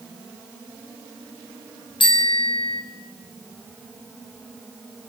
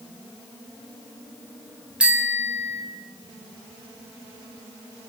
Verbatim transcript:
(no speech)